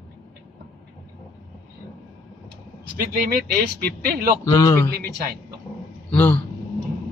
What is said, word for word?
Speed limit is fifty. Look, no, no. Speed limit sign. Look. No.